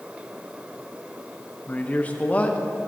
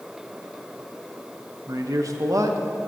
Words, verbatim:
Right here's the light.